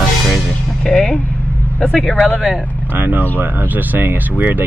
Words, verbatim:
That's crazy. Okay. That's like irrelevant. I know, but I was just saying it's weird that